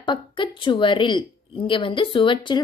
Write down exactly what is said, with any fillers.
பக்கச்சுவரில், இங்க வந்து சுவற்றில்